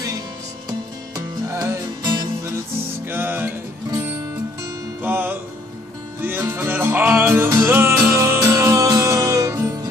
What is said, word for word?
streets and the infinite sky above the infinite heart of love.